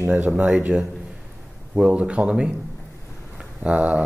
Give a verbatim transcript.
As a major world economy, uh,